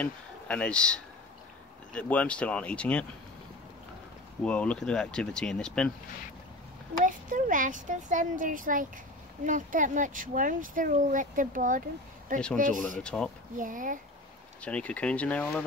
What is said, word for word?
and there's the worms still aren't eating it. Whoa, look at the activity in this bin. With the rest of them, there's like not that much worms. They're all at the bottom. But this one's this, all at the top. Yeah. Is there any cocoons in there, Oliver?